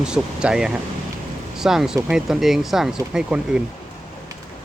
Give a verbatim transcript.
สุขใจอะฮะสร้างสุขให้ตนเองสร้างสุขให้คนอื่น